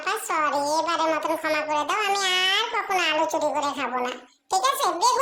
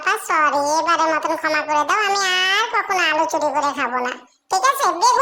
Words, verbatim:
Sorry, এবারের মতন ক্ষমা করে দাও, আমি আর কখনো আলু চুরি করে খাবো না, ঠিক আছে?